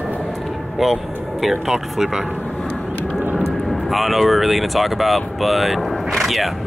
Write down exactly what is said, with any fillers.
Well, here, talk to Felipe. I don't know what we're really gonna talk about, but yeah.